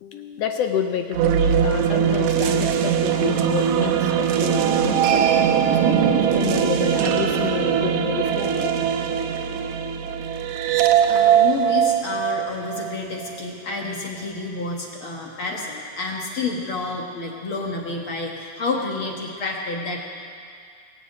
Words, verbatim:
That's a good way to put it. Uh, sometimes standards can get in our way, especially when we are expecting unreasonable habits in routine life. Uh, movies are always a great escape. I recently rewatched uh, Parasite. I'm still drawn, like blown away by how brilliantly crafted that